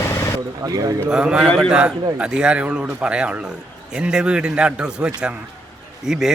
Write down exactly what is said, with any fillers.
ബഹുമാനപ്പെട്ട അധികാരികളോട് പറയാനുള്ളത്, എൻ്റെ വീടിൻ്റെ അഡ്രസ്സ് വെച്ചാണ് ഈ